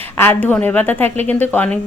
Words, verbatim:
আর ধনেপাতা থাকলে কিন্তু অনেক